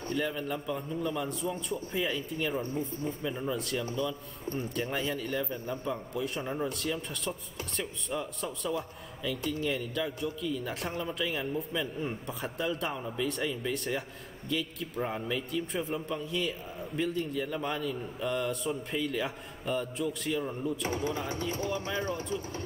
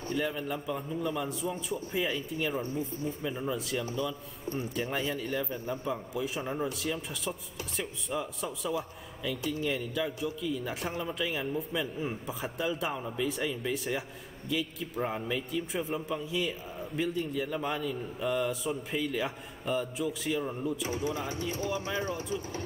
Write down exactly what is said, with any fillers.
eleven lampang nung laman zuang chuak phea inting ron move movement an ron siam don kengai hian eleven lampang position an ron siam tha sot sau sawa inting nge ni dark jockey na thlang lama train movement pakhatal down a base a in base ya gatekeep run mai team twelve lampang hi building lian lama in son phei le a jok si ron lu chhodona ani o amairo chu